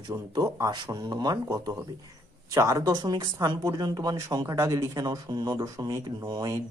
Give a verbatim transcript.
পর্যন্ত আসন্ন মান কত হবে? চার দশমিক স্থান পর্যন্ত মানে সংখ্যাটা আগে লিখে নাও, শূন্য দশমিক নয়